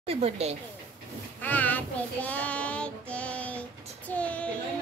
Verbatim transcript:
Happy birthday. Happy birthday to